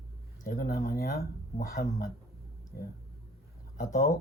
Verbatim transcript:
Itu namanya Muhammad ya. Atau